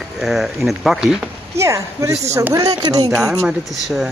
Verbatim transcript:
Uh, in het bakkie. Ja, maar dus dit is ook wel lekker, denk ik. Daar, maar dit is... Uh...